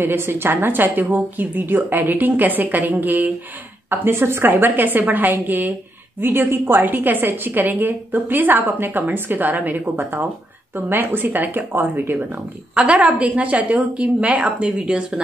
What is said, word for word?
मेरे से जानना चाहते हो कि वीडियो एडिटिंग कैसे करेंगे, अपने सब्सक्राइबर कैसे बढ़ाएंगे, वीडियो की क्वालिटी कैसे अच्छी करेंगे, तो प्लीज आप अपने कमेंट्स के द्वारा मेरे को बताओ, तो मैं उसी तरह के और वीडियो बनाऊंगी। अगर आप देखना चाहते हो कि मैं अपने वीडियोस बना